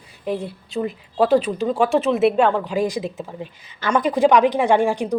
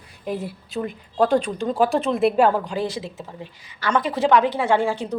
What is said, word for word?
এই যে চুল, কত চুল, তুমি কত চুল দেখবে আমার ঘরে এসে দেখতে পারবে। আমাকে খুঁজে পাবে কি না জানি না, কিন্তু